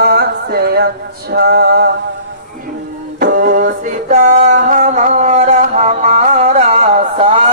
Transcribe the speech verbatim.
से अच्छा दोस्ता हमारा हमारा साथ